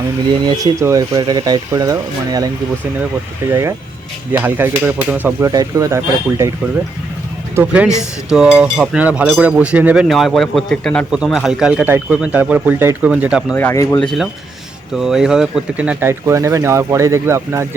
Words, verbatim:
আমি মিলিয়ে নিয়েছি। তো এরপর এটাকে টাইট করে দাও, মানে অ্যালাইনকে বসিয়ে নেবে প্রত্যেকটা জায়গায়, দিয়ে হালকা হালকা করে প্রথমে সবগুলো টাইট করবে, তারপরে ফুল টাইট করবে। তো ফ্রেন্ডস, তো আপনারা ভালো করে বসিয়ে নেবেন, নেওয়ার পরে প্রত্যেকটা নাট প্রথমে হালকা হালকা টাইট করবেন, তারপরে ফুল টাইট করবেন, যেটা আপনাদের আগেই বলেছিলাম। তো এইভাবে প্রত্যেকটা নাট টাইট করে নেবেন। নেওয়ার পরেই দেখবে আপনার